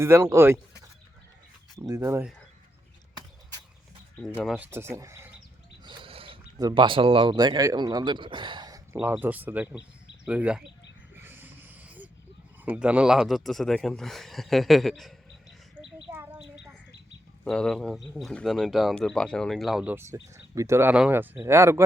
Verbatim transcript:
দিদান কই দিদান দিদান আসতেছে বাসার লাউ দেখাই আপনাদের লাউ ধরছে দেখেন যা দিদানা লাউ ধরতেছে দেখেন দিদান এটা আমাদের বাসায় অনেক লাউ ধরছে ভিতরে আরো আছে আর